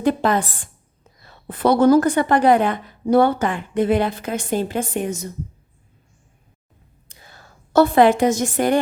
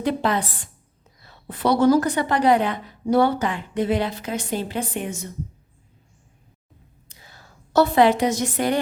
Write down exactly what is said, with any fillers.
de paz. O fogo nunca se apagará no altar, deverá ficar sempre aceso. Ofertas de cereais.